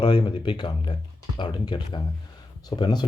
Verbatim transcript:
தோராய மதிப்பை காண்க அப்படின்னு கேட்டிருக்காங்க. ஸோ இப்போ என்ன